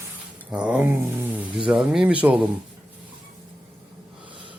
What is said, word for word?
Hmm, güzel miymiş oğlum?